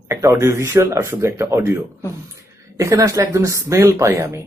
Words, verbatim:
একটা audio visual আর শুধু একটা অডিও। এখানে আসলে এক ধরনের স্মেল পাই আমি,